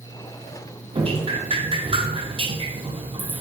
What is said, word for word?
(no speech)